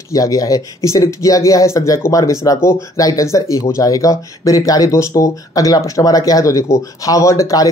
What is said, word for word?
किया गया है। किसे नियुक्त किया गया है? संजय कुमार मिश्रा को। राइट आंसर ए हो जाएगा। मेरे प्यारे दोस्तों, अगला प्रश्न हमारा क्या है? तो देखो, हार्वर्ड कार्य